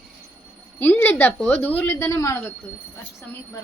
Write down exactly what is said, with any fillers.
ಇಂದ್ಲಿದ್ದಪ್ಪು ದೂರ್ಲಿದ್ದಾನೆ ಮಾಡ್ಬೇಕು, ಅಷ್ಟು ಸಮಯಕ್ಕೆ ಬರ